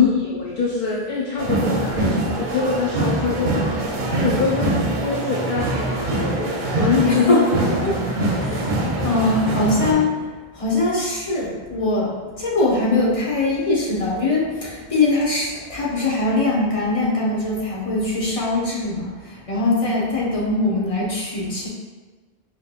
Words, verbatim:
以为就是嗯差不多就是直接我的烧烤就很多都是我在嗯好像好像是我这个我还没有太意识到，因为毕竟它是它不是还要晾干，晾干了之后才会去烧制嘛，然后再再等我们来取吃。